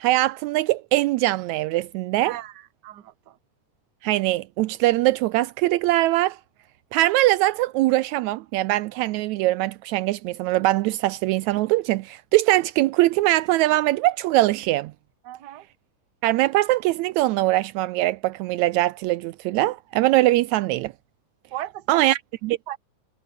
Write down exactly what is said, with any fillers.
Hayatımdaki en canlı He, evresinde anladım. hani uçlarında çok az kırıklar var. Permayla zaten uğraşamam. Yani ben kendimi biliyorum. Ben çok üşengeç bir insanım ve ben düz saçlı bir insan olduğum için duştan çıkayım, kurutayım, hayatıma devam edeyim. Çok alışığım. Hı hı. Perma yaparsam kesinlikle onunla uğraşmam gerek, bakımıyla, cartıyla, curtuyla. E Ben öyle bir insan değilim. Bu arada Ama sen yani